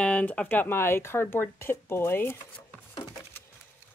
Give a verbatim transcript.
And I've got my cardboard Pip-Boy.